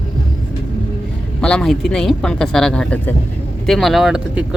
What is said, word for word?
मला माहिती नाही पण कसारा घाटच आहे ते. मला वाटतं तिकडं